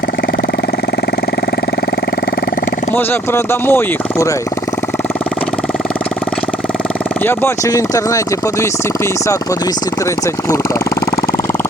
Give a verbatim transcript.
Може продамо їх курей. Я бачу в інтернеті по двісті п'ятдесят, по двісті тридцять курка.